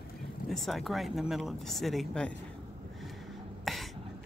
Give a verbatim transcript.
It's like right in the middle of the city, but